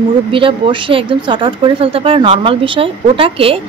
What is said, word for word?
মুরব্বীরা বসে একদম সর্ট আউট করে ফেলতে পারে নর্মাল বিষয়, ওটাকে